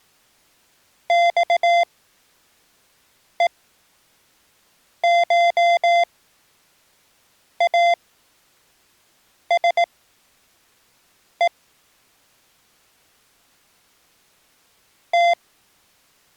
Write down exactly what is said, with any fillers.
(no speech)